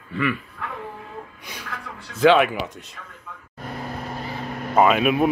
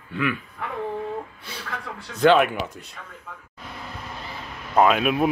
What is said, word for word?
Hm. Sehr eigenartig. Einen Wunder.